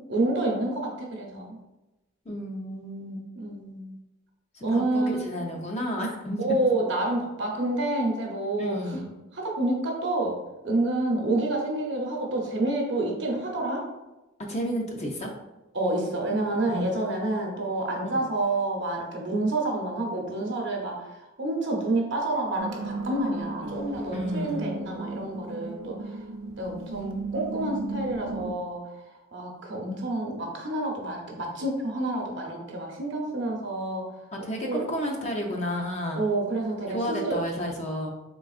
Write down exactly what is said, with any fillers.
운도 있는 것 같아 그래서. 음. 음. 그래서 바쁘게 너는 지내는구나. 어 나름 바빠. 근데 인제 뭐 음. 하다 보니까 또 은근 오기가 생기기도 하고 또 재미도 있긴 하더라. 아, 재밌는 뜻도 있어? 어, 있어. 왜냐면은 예전에는 또 어. 앉아서 막 이렇게 문서 작업만 하고 문서를 막 엄청 눈이 빠져라 막 이렇게 봤단 말이야. 조금이라도 틀린 데 음. 있나 막 이런 거를. 또 내가 엄청 꼼꼼한 스타일이라서 막 그 엄청 막 하나라도 막 이렇게 마침표 하나라도 막 이렇게 막 신경 쓰면서 아, 되게 꼼꼼한 스타일이구나. 어, 그래서 되게 스스로, 대부화됐다, 회사에서.